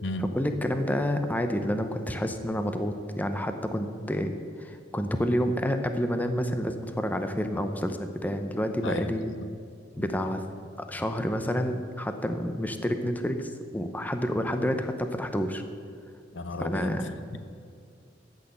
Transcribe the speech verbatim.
فكل امم. الكلام ده عادي، اللي انا ما كنتش حاسس ان انا مضغوط يعني. حتى كنت كنت كل يوم أ- قبل ما انام مثلا لازم اتفرج على فيلم او مسلسل بتاعي. دلوقتي ايوه بقالي بالظبط. بتاع شهر مثلا حتى مشترك نتفليكس، ولحد دلوقتي لحد دلوقتي حتى ما فتحتوش. يا نهار ابيض. فانا